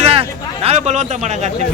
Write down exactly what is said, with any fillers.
ನಾವೇ ಬಲವಂತ ಮಾಡಂಗ